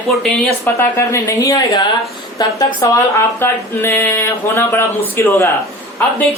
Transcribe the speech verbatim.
Hypotenuse पता करने नहीं आएगा तब तक सवाल आपका होना बड़ा मुश्किल होगा। अब देखिए